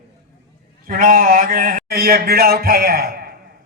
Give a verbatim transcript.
चुनाव आ गए हैं, ये बीड़ा उठाया